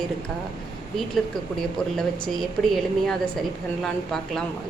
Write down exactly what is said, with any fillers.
இருக்கா வீட்டில் இருக்கக்கூடிய பொருளை வச்சு எப்படி எளிமையாக அதை சரி பண்ணலான்னு பார்க்கலாம் வாங்க.